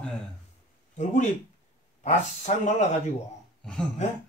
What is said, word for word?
네. 얼굴이 바싹 말라가지고 네?